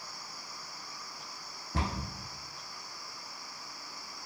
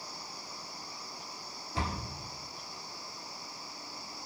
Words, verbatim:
(no speech)